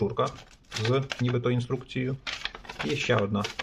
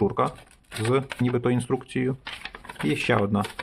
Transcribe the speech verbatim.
Шурка з нібито інструкцією. І ще одна